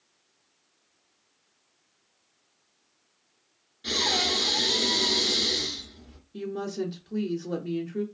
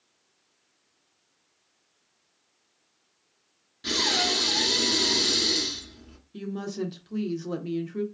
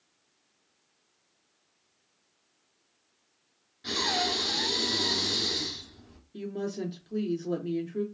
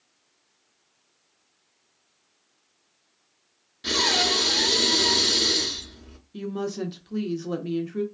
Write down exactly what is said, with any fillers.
You mustn't please let me intrude